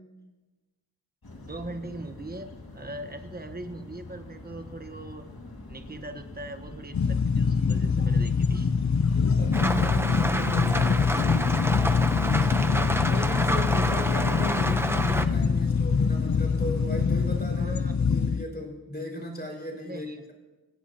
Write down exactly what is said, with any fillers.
दो घंटे की मूवी है। ऐसे तो एवरेज मूवी है, पर मेरे को थोड़ी वो निकिता दत्ता है वो थोड़ी अच्छी लगती थी, उस वजह से मैंने देखी थी। मतलब तो भाई तुम बता रहे हो, ये तो देखना चाहिए नहीं, नहीं।